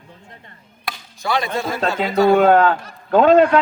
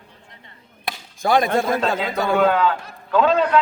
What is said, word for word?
चेंडू गौरव